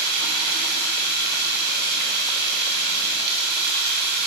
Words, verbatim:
(no speech)